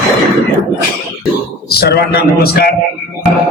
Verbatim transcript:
सर्वांना नमस्कार.